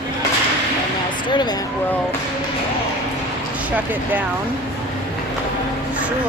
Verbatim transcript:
And now Sturdivant will chuck it down.